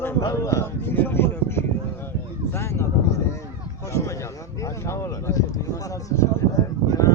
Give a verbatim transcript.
Valla sen adam. Hoşuma geldi. Sağ olun.